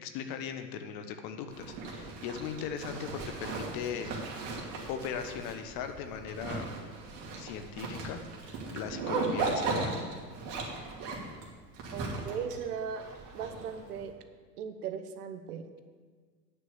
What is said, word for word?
explicarían en términos de conductas. Y es muy interesante porque permite operacionalizar de manera científica la psicovivencia. Ok, suena bastante interesante.